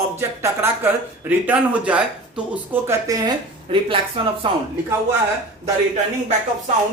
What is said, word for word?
Object टकराकर return हो जाए तो उसको कहते हैं रिफ्लेक्शन ऑफ साउंड। लिखा हुआ है the returning back of sound